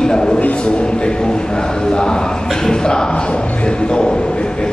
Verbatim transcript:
l'orizzonte con la, il traccio territorio per